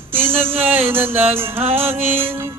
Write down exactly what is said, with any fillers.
Tinangay na ng hangin